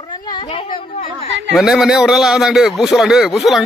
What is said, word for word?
Mana mana orang lah nang deh, busuk lang deh, busuk lang.